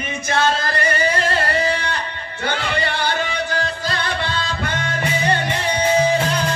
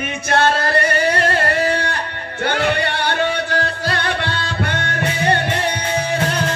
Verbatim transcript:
विचार रे चलो यारो